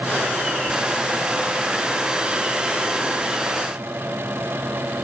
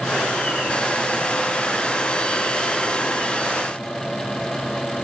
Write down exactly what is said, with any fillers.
(no speech)